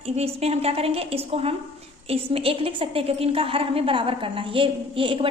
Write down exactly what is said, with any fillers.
इसमें हम क्या करेंगे, इसको हम इसमें एक लिख सकते हैं क्योंकि इनका हर हमें बराबर करना है। ये ये एक